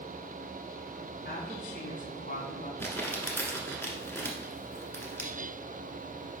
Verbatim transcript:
Apple cheese and wild